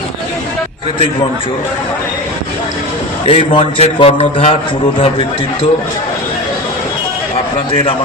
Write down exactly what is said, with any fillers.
প্রাকৃতিক মঞ্চ, এই মঞ্চের কর্ণধার পুরোধা ব্যক্তিত্ব আপনাদের